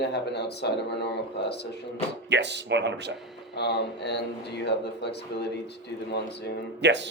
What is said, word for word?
That happen outside of our normal class sessions? Yes, one hundred percent. Um, and do you have the flexibility to do them on Zoom? Yes.